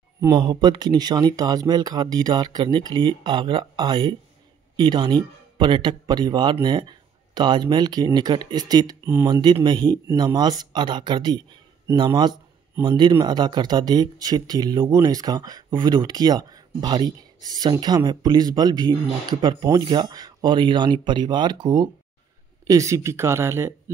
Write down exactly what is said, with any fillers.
मोहब्बत की निशानी ताजमहल का दीदार करने के लिए आगरा आए ईरानी पर्यटक परिवार ने ताजमहल के निकट स्थित मंदिर में ही नमाज अदा कर दी। नमाज मंदिर में अदा करता देख क्षेत्रीय लोगों ने इसका विरोध किया। भारी संख्या में पुलिस बल भी मौके पर पहुंच गया और ईरानी परिवार को एसीपी कार्यालय